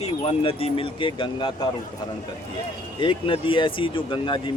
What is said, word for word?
One नदी मिलके गंगा का रूप धारण करती है। एक नदी ऐसी जो गंगा जी